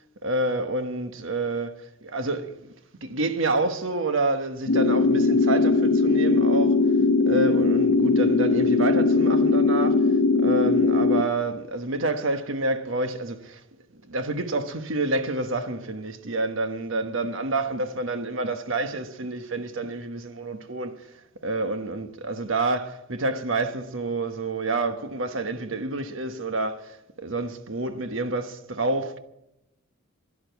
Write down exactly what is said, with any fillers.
Äh, und äh, also geht mir auch so, oder sich dann auch ein bisschen Zeit dafür zu nehmen auch äh, und, und gut, dann, dann irgendwie weiterzumachen danach. Ähm, aber also mittags habe ich gemerkt, brauche ich, also dafür gibt es auch zu viele leckere Sachen, finde ich, die einen dann, dann, dann anlachen, dass man dann immer das Gleiche ist, finde ich, fände ich dann irgendwie ein bisschen monoton. Äh, und, und also da mittags meistens so, so, ja, gucken, was halt entweder übrig ist oder sonst Brot mit irgendwas drauf.